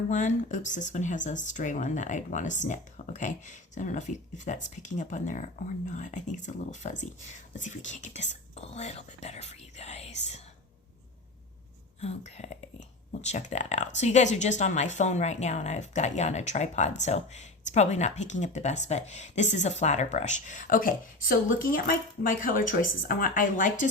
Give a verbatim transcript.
one. Oops, this one has a stray one that I'd want to snip. Okay, so I don't know if you if that's picking up on there or not. I think it's a little fuzzy. Let's see if we can't get this a little bit better for you guys. Okay, we'll check that out. So you guys are just on my phone right now, and I've got you on a tripod, so it's probably not picking up the best, but this is a flatter brush. Okay, so looking at my, my color choices, I want I like to